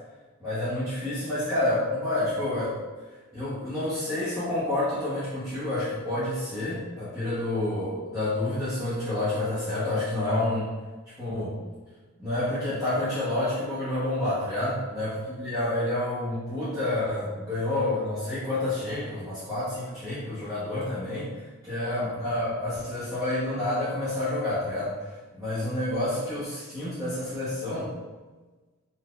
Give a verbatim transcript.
Mas é muito difícil. Mas, cara, uma, tipo, eu não sei se eu concordo totalmente contigo. Eu acho que pode ser a pira do, da dúvida se o Ancelotti vai estar certo. Eu acho que não é um, tipo, não é porque tá com o Ancelotti que o bagulho vai bombar, tá ligado? Não é porque ele é, ele é um puta, ganhou não sei quantas Champions, umas quatro, cinco Champions, jogador também, que é a, a seleção vai do nada começar a jogar, tá ligado? Mas um negócio que eu sinto dessa seleção